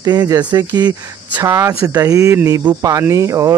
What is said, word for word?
जैसे कि छाछ, दही, नींबू पानी और